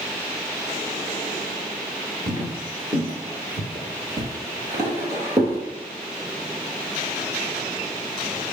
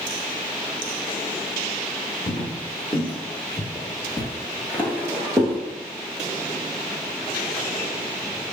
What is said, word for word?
(no speech)